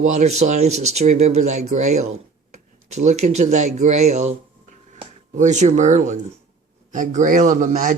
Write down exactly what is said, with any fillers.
Water signs is to remember that grail. To look into that grail. Where's your Merlin? That grail of imagination.